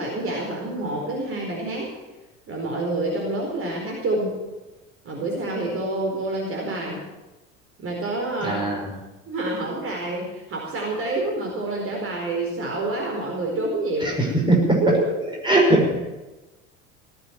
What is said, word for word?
Em dạy khoảng một đến hai bài hát, rồi mọi người trong lớp là hát chung. Rồi bữa sau thì cô cô lên trả bài, mà có à. mà hổng rày học xong tí lúc mà cô lên trả bài sợ quá mọi người trốn nhiều.